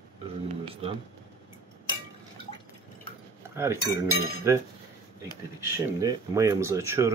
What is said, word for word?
ürünümüzden. Her iki ürünümüzü de ekledik. Şimdi mayamızı açıyoruz.